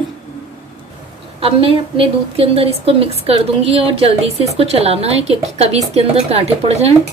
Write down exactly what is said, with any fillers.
अब मैं अपने दूध के अंदर इसको मिक्स कर दूंगी और जल्दी से इसको चलाना है क्योंकि कभी इसके अंदर कांटे पड़ जाएं।